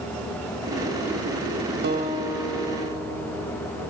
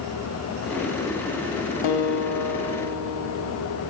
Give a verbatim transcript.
(no speech)